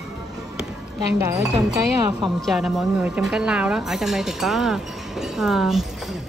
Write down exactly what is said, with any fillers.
Đang đợi ở trong cái phòng chờ nè mọi người, trong cái lao đó. Ở trong đây thì có uh,